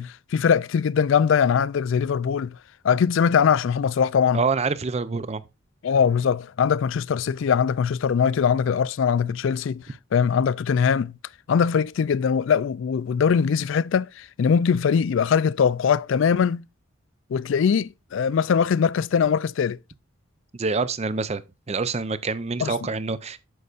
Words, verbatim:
في فرق كتير جدا جامده، يعني عندك زي ليفربول، اكيد سمعت عنها عشان محمد صلاح طبعا. اه انا عارف ليفربول اه. اه بالظبط، عندك مانشستر سيتي، عندك مانشستر يونايتد، عندك الارسنال، عندك تشيلسي، فاهم، عندك توتنهام. عندك فريق كتير جدا و- لا و- و- والدوري الانجليزي في حته ان ممكن فريق يبقى خارج التوقعات تماما، وتلاقيه آه، مثلا واخد مركز تاني او مركز تالت. زي ارسنال مثلا، الارسنال ما كان مين ارسنال. يتوقع انه